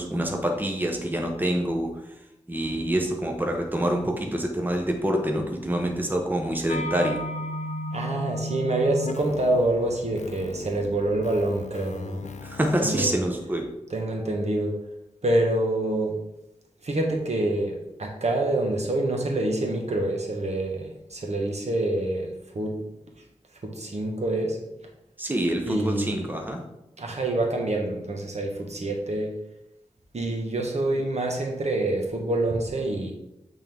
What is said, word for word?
unas zapatillas que ya no tengo y, y esto como para retomar un poquito ese tema del deporte, ¿no? Que últimamente he estado como muy sedentario. Ah, sí, me habías contado algo así de que se les voló el balón, creo, ¿no? Sí, se nos fue. Tengo entendido, pero fíjate que acá de donde soy no se le dice micro, eh, se le, se le dice foot, foot cinco es. Sí, el fútbol cinco, ajá. Ajá, y va cambiando, entonces hay foot siete y yo soy más entre fútbol once y